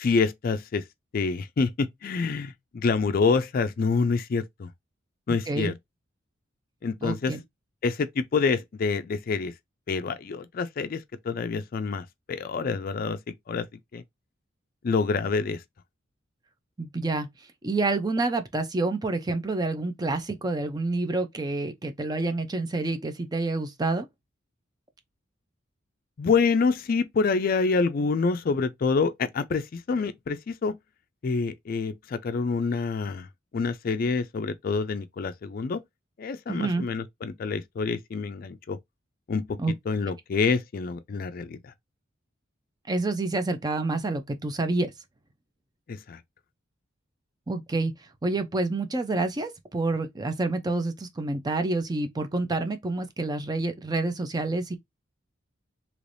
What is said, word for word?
fiestas, este, glamurosas, no, no es cierto, no es Okey. cierto. Okey. Entonces, ese tipo de de de series, pero hay otras series que todavía son más peores, ¿verdad? Así ahora sí que lo grave de esto. Ya. ¿Y alguna adaptación, por ejemplo, de algún clásico, de algún libro que que te lo hayan hecho en serie y que sí te haya gustado? Bueno, sí, por ahí hay algunos, sobre todo, eh, ah, preciso me preciso, eh eh, sacaron una una serie, sobre todo de Nicolás segundo, esa más o Ujú. menos cuenta la historia y sí me enganchó un poquito en lo Okey. que es y en lo en la realidad. Eso sí se acercaba más a lo que tú sabías. Exacto. Okey. Oye, pues muchas gracias por hacerme todos estos comentarios y por contarme cómo es que las reye redes sociales y